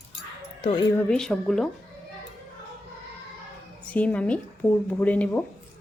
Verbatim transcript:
তো এইভাবেই সবগুলো সিম আমি পুর ভরে নেব।